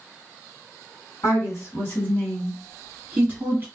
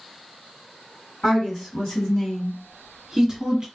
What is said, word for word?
Argus was his name. He told